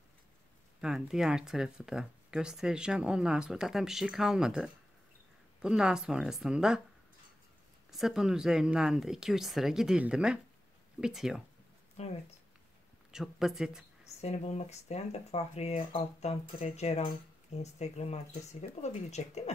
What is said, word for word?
Ben diğer tarafı da göstereceğim. Ondan sonra zaten bir şey kalmadı. Bundan sonrasında sapın üzerinden de iki üç sıra gidildi mi bitiyor. Evet. Çok basit. Seni bulmak isteyen de Fahriye alttan tire Ceren Instagram adresiyle bulabilecek değil mi?